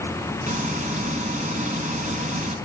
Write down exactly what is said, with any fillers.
(no speech)